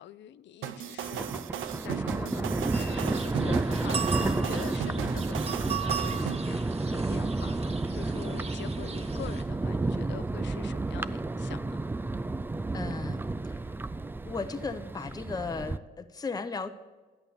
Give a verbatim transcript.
教育你但是我结合你个人的话，你觉得会是什么样的影响呢？呃，我这个把这个呃自然疗